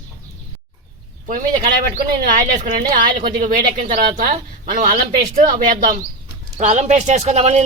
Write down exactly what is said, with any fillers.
పొయ్యి మీద కడాయి పెట్టుకుని నేను ఆయిల్ వేసుకున్నాండి. ఆయిల్ కొద్దిగా వేడెక్కిన తర్వాత మనం అల్లం పేస్ట్ అవి వేద్దాం. ఇప్పుడు అల్లం పేస్ట్ వేసుకుందామని